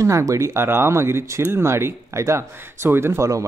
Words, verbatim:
ಆಗಬೇಡಿ, ಆರಾಮಾಗಿರಿ, ಚಿಲ್ ಮಾಡಿ ಆಯಿತಾ. ಸೊ ಇದನ್ನು ಫಾಲೋ ಮಾಡಿ.